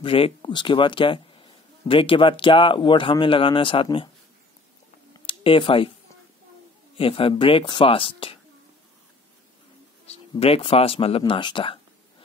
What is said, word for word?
Break, उसके बाद क्या है, ब्रेक के बाद क्या वर्ड हमें लगाना है साथ में, ए फाइव, ए फाइव ब्रेकफास्ट, ब्रेकफास्ट मतलब नाश्ता।